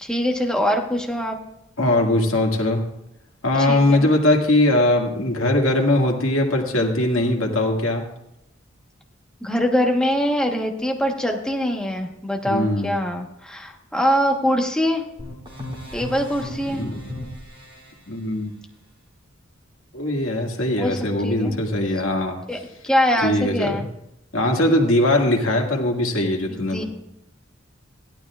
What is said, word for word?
ठीक है, चलो और पूछो आप। और पूछता हूँ चलो। आ, ठीक है। मुझे बता कि आ, घर घर में होती है पर चलती नहीं, बताओ क्या। घर घर में रहती है पर चलती नहीं है, बताओ क्या। हम्म। आ, कुर्सी। टेबल कुर्सी है। हम्म, वही है, सही है हो वैसे, वो सकती है भी क्या? आंसर सही है हाँ। क्या, क्या है ठीक आंसर, है क्या है? चलो, आंसर तो दीवार लिखा है, पर वो भी सही है जो तुमने दी, बोला।